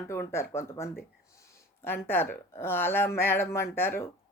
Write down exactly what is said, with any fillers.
అంటూ ఉంటారు కొంతమంది అంటారు, అలా మేడం అంటారు.